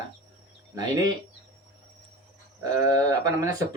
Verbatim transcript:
Nah ini eh, apa namanya sebelum